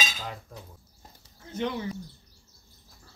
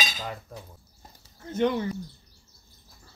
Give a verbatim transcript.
काढता